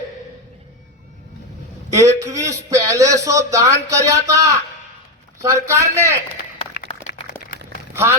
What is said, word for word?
એકવીસ પેલેસો દાન કર્યા હતા સરકારને.